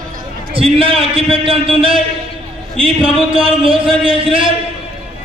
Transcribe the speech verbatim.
చిన్న అగ్గిపెట్టి అంటున్నాయి. ఈ ప్రభుత్వాలు మోసం చేసినాయి.